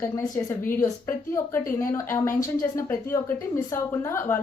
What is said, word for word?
recognise చేసే videos ప్రతి ఒక్కటి నేను మెన్షన్ చేసిన ప్రతి ఒక్కటి మిస్ అవ్వకుండా వాళ్ళు